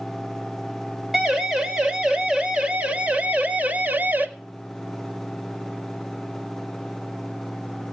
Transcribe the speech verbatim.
(no speech)